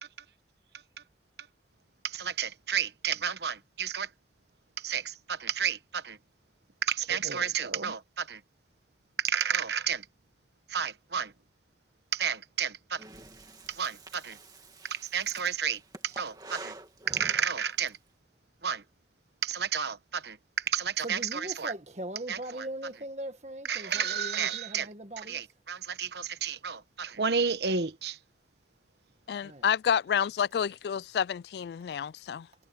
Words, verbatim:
Selected. three. Dim. Round one. You scored. six. Button. three. Button. Bank score is two. Roll. Button. Roll. Dimmed. five. one. Bank. Dimmed. Button. one. Button. Bank score is three. Roll. Button. Roll. Dimmed. one. Select all. Button. Select all. Bank score is four. Did you just, like, kill anybody or anything there, Frank? Or is that what you want to hide the buttons? twenty-eight. Rounds left equals fifteen. Roll. Button. twenty-eight. And right. I've got rounds left equals seventeen now, so.